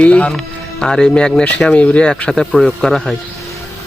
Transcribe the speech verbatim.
আর এই magnesium urea একসাথে প্রয়োগ করা হয়।